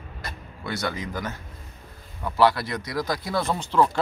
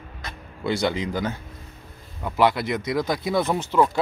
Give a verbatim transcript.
Coisa linda, né? A placa dianteira tá aqui, nós vamos trocar.